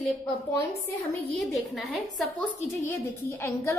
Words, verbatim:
point से हमें ये देखना है, सपोज कीजिए ये देखिए एंगल